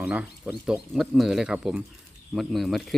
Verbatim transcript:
เนาะฝนตกมัดมือเลยครับผมมัดมือมัดขึ้น